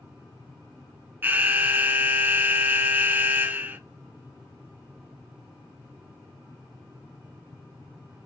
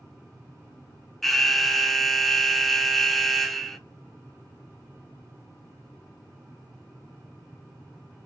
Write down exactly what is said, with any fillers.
(no speech)